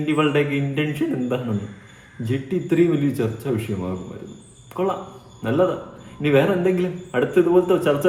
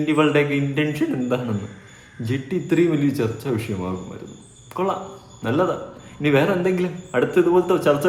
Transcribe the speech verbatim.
ഇവളുടെയൊക്കെ intention എന്താണെന്ന് jetty ഇത്രയും വലിയ ചർച്ചാ വിഷയമാകുമായിരുന്നു. കൊള്ളാം, നല്ലതാ. ഇനി വേറെ എന്തെങ്കിലും അടുത്ത ഇതുപോലത്തെ ചർച്ച